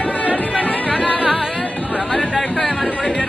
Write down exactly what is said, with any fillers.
हमारे डायरेक्टर हमारे